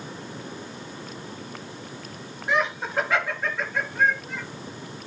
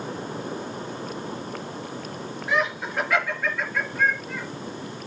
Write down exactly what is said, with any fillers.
(no speech)